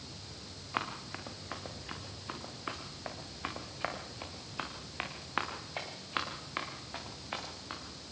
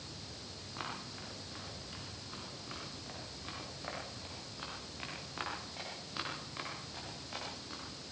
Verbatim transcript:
(no speech)